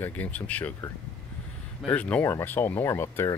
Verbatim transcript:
I gave him some sugar. Maybe. There's Norm. I saw Norm up there.